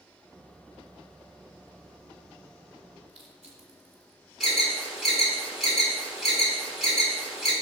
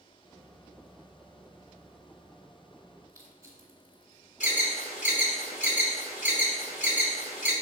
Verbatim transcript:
(no speech)